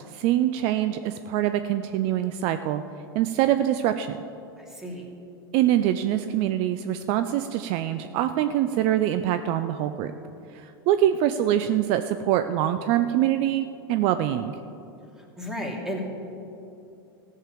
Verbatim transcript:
Seeing change as part of a continuing cycle instead of a disruption. I see. In Indigenous communities, responses to change often consider the impact on the whole group, looking for solutions that support long term community and well being. Right. And